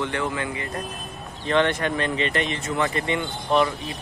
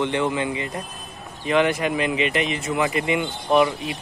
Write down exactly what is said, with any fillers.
बोल रहे वो मेन गेट है, ये वाला शायद मेन गेट है। ये जुमा के दिन और ईद